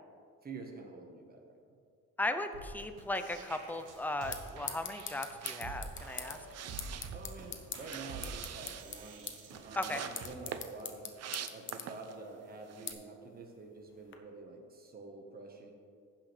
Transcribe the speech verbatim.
Fear is kind of holding me back right now. I would keep like a couple. Uh, well, how many jobs do you have? Can I ask? I mean, right now, like, okay. Like, the jobs that I've had leading up to this, they've just been really like soul crushing.